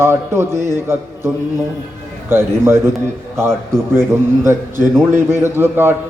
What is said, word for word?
കാട്ടുതീ കത്തുന്നു കരിമരുതി കാട്ടുപെരുന്തച്ചനുളി പെരുതു കാട്ടു